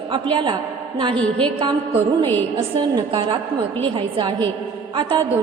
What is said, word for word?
आपल्याला नाही हे काम करू नये असं नकारात्मक लिहायचं आहे. आता दोन